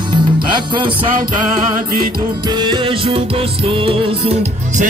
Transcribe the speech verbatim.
Tá com saudade do beijo gostoso.